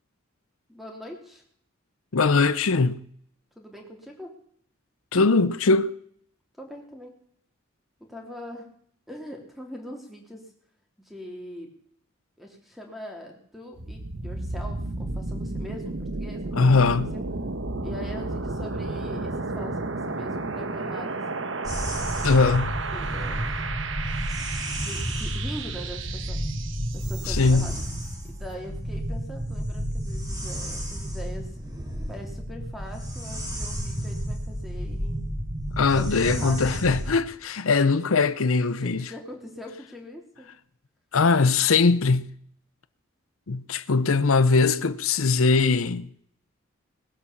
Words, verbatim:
Boa noite, Boa noite. tudo bem contigo? Tudo contigo? Tô bem também. Eu tava, tava vendo uns vídeos de, acho que chama Do It Yourself, ou Faça Você Mesmo, em português, alguma coisa do Aham. tipo. E aí é um vídeo sobre esses Faça Você Mesmo que dão errado, assim. Aham. E, é, ri- ri- rindo, né, da situação, da situação dando errado. Sim. E daí eu fiquei pensando, lembrando que às vezes é, essas ideias parecem super fácil, aí tu vê um vídeo, aí tu vai fazer e Ah, dá daí tudo errado. acontece. É, nunca é que nem o vídeo. Já aconteceu contigo isso? Ah, sempre. Tipo, teve uma vez que eu precisei.